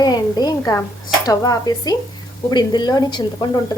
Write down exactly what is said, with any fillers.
అండి ఇంకా స్టవ్ ఆపేసి ఇప్పుడు ఇందులోని చింతపండు ఉంటుంది